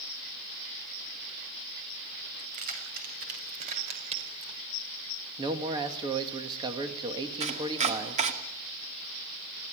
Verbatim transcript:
No more asteroids were discovered till eighteen forty-five.